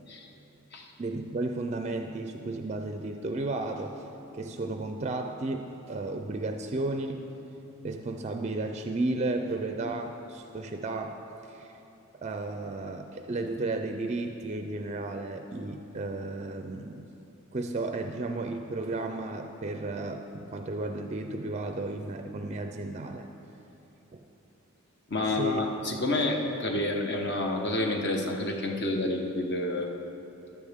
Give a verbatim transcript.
dei principali fondamenti su cui si basa il diritto privato, che sono contratti, eh, obbligazioni, responsabilità civile, proprietà, società, eh, la tutela dei diritti e in generale i, eh, questo è, diciamo, il programma per eh, quanto riguarda il diritto privato in economia aziendale. Ma sì. Siccome capire è una cosa che mi interessa anche perché anche io da